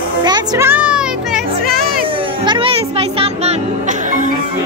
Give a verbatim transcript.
That's right, that's right. By the way, this is my son, man.